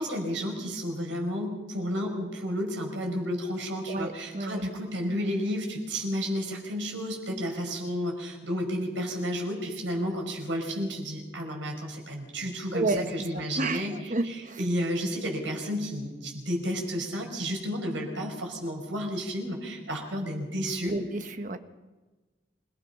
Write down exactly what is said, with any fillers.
qu'il y a des gens qui sont vraiment pour l'un ou pour l'autre, c'est un peu à double tranchant, tu vois? Ouais, ouais, Toi, du ouais. coup, tu as lu les livres, tu t'imaginais certaines choses, peut-être la façon dont étaient les personnages joués, puis finalement, quand tu vois le film, tu te dis: «Ah non, mais attends, c'est pas du tout comme Ouais, ça que c'est je ça. l'imaginais». Et heu, je sais qu'il y a des personnes qui qui détestent ça, qui justement ne veulent pas forcément voir les films par peur d'être déçues. D'être déçu, ouais.